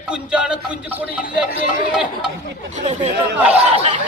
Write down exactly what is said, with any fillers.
குஞ்சான குஞ்சு கூட இல்லைங்க.